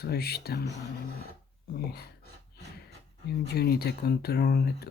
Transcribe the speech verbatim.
Coś tam. Nie, nie wiem, gdzie oni te kontrolne.